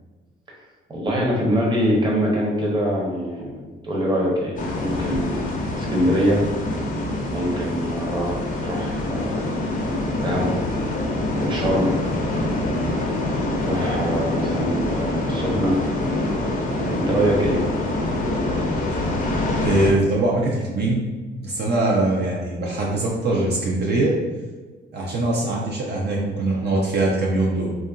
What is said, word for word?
والله انا في دماغي كم مكان كده يعني. تقول لي رايك ايه؟ ممكن اسكندريه، ممكن اروح تروح آه، دهب، تروح شرم، تروح آه، مثلا آه، السخنه. انت رايك ايه؟ إيه، أربع أماكن حلوين. بس أنا يعني بحبذ أكتر اسكندرية، عشان أصلا عندي شقة هناك ممكن نروح نقعد فيها الكام يوم دول.